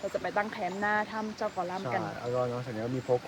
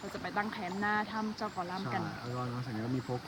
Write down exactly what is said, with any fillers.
เราจะไปตั้งแคมป์หน้าถ้ำเจ้าเกาะล้านกันอร่อยเนาะสัญญามีพก